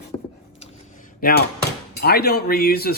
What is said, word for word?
Now, I don't reuse this